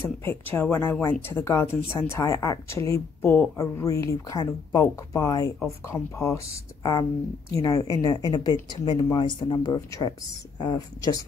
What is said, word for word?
picture. When I went to the garden centre, I actually bought a really kind of bulk buy of compost, um, you know, in a, in a bid to minimise the number of trips uh, just